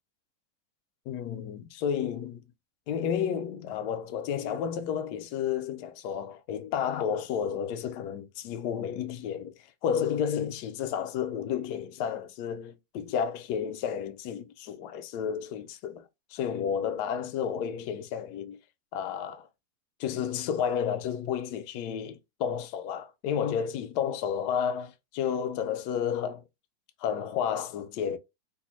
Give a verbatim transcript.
嗯，所以，因为因为啊、我我今天想要问这个问题是是讲说，诶，大多数的时候就是可能几乎每一天或者是一个星期，至少是五六天以上，你是比较偏向于自己煮还是出去吃的？所以我的答案是我会偏向于啊、就是吃外面的，就是不会自己去动手啊，因为我觉得自己动手的话，就真的是很很花时间。